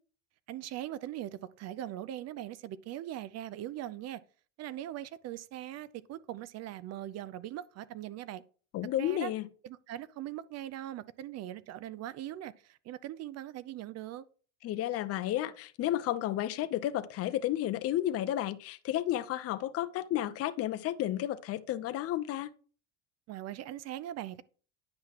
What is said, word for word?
Ánh sáng và tín hiệu từ vật thể gần lỗ đen đó bạn, nó sẽ bị kéo dài ra và yếu dần nha. Nên là nếu mà quan sát từ xa á, thì cuối cùng nó sẽ là mờ dần rồi biến mất khỏi tầm nhìn nha bạn. Cũng Thực đúng ra đó, nè. thì vật thể nó không biến mất ngay đâu, mà cái tín hiệu nó trở nên quá yếu nè, để mà kính thiên văn có thể ghi nhận được. Thì ra là vậy á, nếu mà không còn quan sát được cái vật thể về tín hiệu nó yếu như vậy đó bạn, thì các nhà khoa học có có cách nào khác để mà xác định cái vật thể từng ở đó không ta? Ngoài quan sát ánh sáng á bạn,